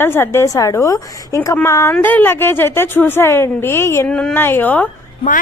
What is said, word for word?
సర్దేశాడు. ఇంకా మా అందరి లగేజ్ అయితే చూసేయండి ఎన్నున్నాయో.